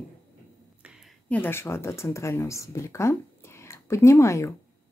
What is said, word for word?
Я дошла до центрального стебелька, поднимаю